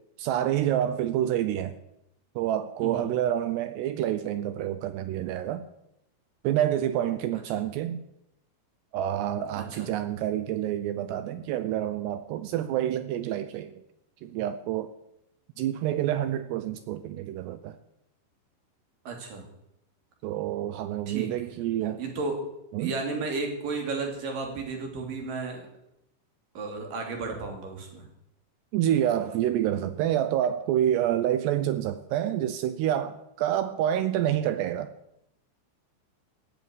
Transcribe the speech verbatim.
सारे ही जवाब बिल्कुल सही दिए हैं तो आपको हम्म। अगले राउंड में एक लाइफलाइन का प्रयोग करने दिया जाएगा बिना किसी पॉइंट के नुकसान के। और आपकी जानकारी के लिए ये बता दें कि अगले राउंड में आपको सिर्फ वही एक लाइफलाइन, क्योंकि आपको जीतने के लिए हंड्रेड परसेंट स्कोर करने की जरूरत है। अच्छा। तो हमें उम्मीद है ठीक। कि ये तो हम्म, यानी मैं एक कोई गलत जवाब भी दे दूं तो भी मैं अ, आगे बढ़ पाऊंगा उसमें। जी आप ये भी कर सकते हैं, या तो आप कोई लाइफलाइन चुन सकते हैं जिससे कि आपका पॉइंट नहीं कटेगा।